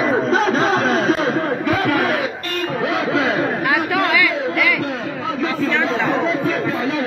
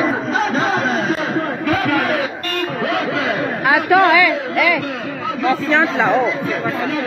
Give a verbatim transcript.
Attends, hé, hé, confiance là-haut.